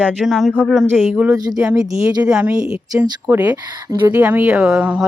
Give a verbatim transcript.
যার জন্য আমি ভাবলাম যে এইগুলো যদি আমি দিয়ে যদি আমি এক্সচেঞ্জ করে যদি আমি